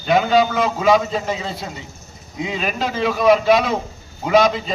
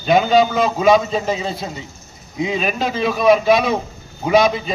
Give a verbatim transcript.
జనగాంలో గులాబీ జెండా ఎగిరేసింది. ఈ రెండు నియోజకవర్గాలు గులాబీ